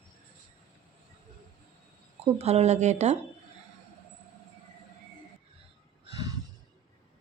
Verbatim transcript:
খুব ভালো লাগে এটা।